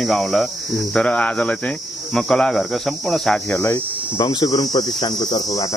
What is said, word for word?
गाउँला तर आजलाई चाहिँ म कलाघरका सम्पूर्ण साथीहरूलाई वंश गुरुङ प्रतिष्ठानको तर्फबाट